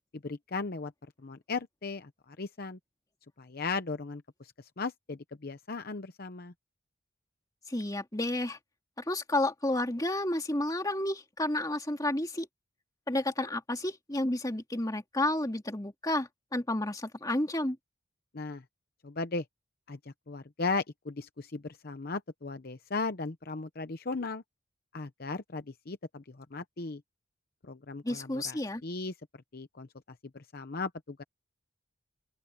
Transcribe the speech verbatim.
diberikan lewat pertemuan R T atau arisan, supaya dorongan ke puskesmas jadi kebiasaan bersama. Siap deh. Terus kalau keluarga masih melarang nih karena alasan tradisi, pendekatan apa sih yang bisa bikin mereka lebih terbuka tanpa merasa terancam? Nah, coba deh ajak keluarga ikut diskusi bersama tetua desa dan pramu tradisional agar tradisi tetap dihormati. Program Diskusi ya. kolaborasi seperti konsultasi bersama petugas